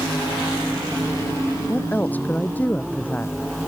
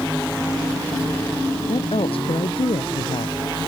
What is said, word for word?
What else could I do after that?